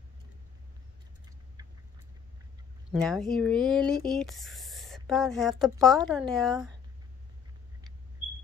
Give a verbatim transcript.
Now he really eats about half the bottle now.